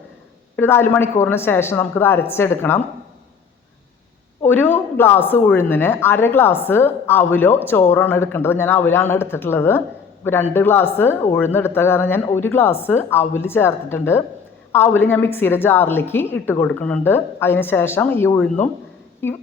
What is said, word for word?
ഒരു നാല് മണിക്കൂറിന് ശേഷം നമുക്കിത് അരച്ചെടുക്കണം. ഒരു ഗ്ലാസ് ഉഴുന്നിന് അര ഗ്ലാസ് അവലോ ചോറാണ് എടുക്കേണ്ടത്. ഞാൻ അവലാണ് എടുത്തിട്ടുള്ളത്. ഇപ്പോൾ രണ്ട് ഗ്ലാസ് ഉഴുന്നെടുത്ത കാരണം ഞാൻ ഒരു ഗ്ലാസ് അവൽ ചേർത്തിട്ടുണ്ട്. അവൽ ഞാൻ മിക്സിയുടെ ജാറിലേക്ക് ഇട്ട് കൊടുക്കുന്നുണ്ട്. അതിന് ശേഷം ഈ ഉഴുന്നും ഈ